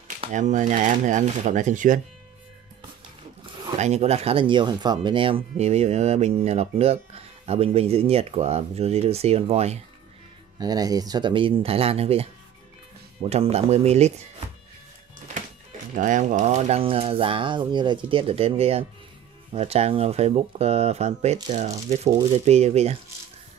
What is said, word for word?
Em nhà em thì ăn sản phẩm này thường xuyên. Anh ấy có đặt khá là nhiều sản phẩm bên em, thì ví dụ như bình lọc nước, à, bình bình giữ nhiệt của Fujitsu Envoy. À, cái này thì xuất tại bên Thái Lan quý vị nhé, một trăm tám mươi mi li lít. Đó, em có đăng giá cũng như là chi tiết ở trên cái uh, trang Facebook uh, fanpage uh, Viết Phú giê pê quý vị nhé.